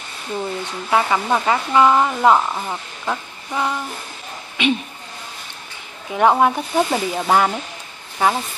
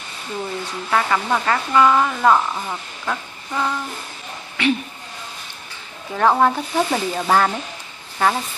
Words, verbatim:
Rồi chúng ta cắm vào các lọ hoặc các cái lọ hoa thấp thấp mà để ở bàn ấy, khá là